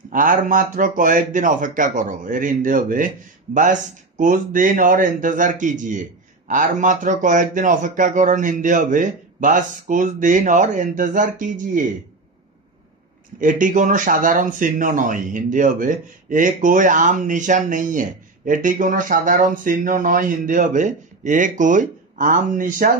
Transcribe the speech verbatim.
আর মাত্র কয়েকদিন অপেক্ষা করো, এর হিন্দি হবে বাস কুছ দিন और इंतजार कीजिए। আর মাত্র কয়েকদিন অপেক্ষা করো হিন্দি হবে বাস কুছ দিন और इंतजार कीजिए। এটি কোনো সাধারণ চিহ্ন নয়, হিন্দি হবে এ কোই আম নিশান নেই। এটি কোনো সাধারণ চিহ্ন নয়, হিন্দি হবে এ কোই আম নিশান